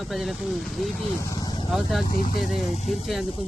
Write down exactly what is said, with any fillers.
ప్రజలకు నీటి అవసరాలు తీర్చే తీర్చేందుకు